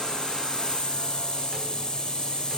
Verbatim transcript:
(no speech)